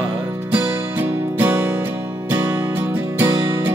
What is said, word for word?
(no speech)